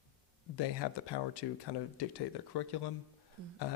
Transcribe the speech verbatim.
they have the power to kind of dictate their curriculum. Mm-hmm. uh,